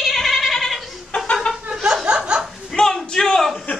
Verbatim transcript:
Mon Dieu!